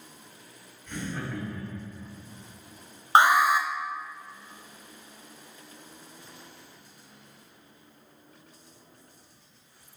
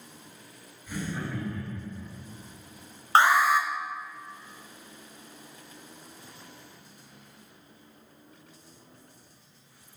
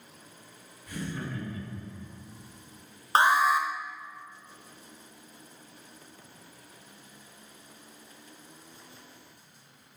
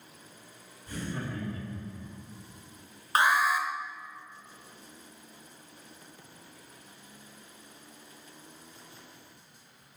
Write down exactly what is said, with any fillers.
(no speech)